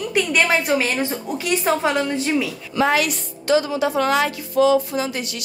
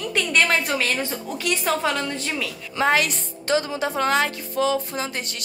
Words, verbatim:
entender mais ou menos o que estão falando de mim. Mas todo mundo tá falando, ai, que fofo, não desiste.